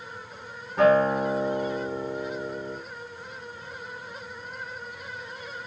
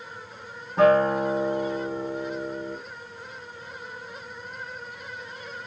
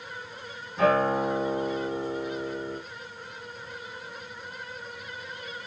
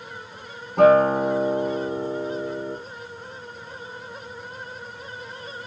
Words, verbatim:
(no speech)